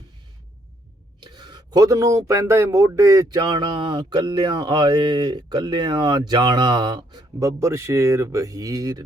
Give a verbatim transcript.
ਖੁਦ ਨੂੰ ਪੈਂਦਾ ਏ ਮੋਢੇ ਚਾਣਾ, ਕੱਲਿਆਂ ਆਏ ਕੱਲਿਆਂ ਜਾਣਾ, ਬੱਬਰ ਸ਼ੇਰ ਵਹੀਰ